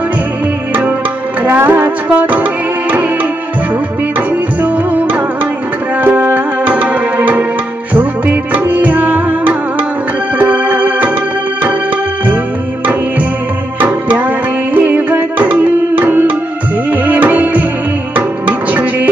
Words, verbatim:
রাজপথে সুপেছি তোমায় প্রাণ, সুপেছি আমার প্রাণ। हे मेरे प्यारे वतन, हे मेरे बिछड़े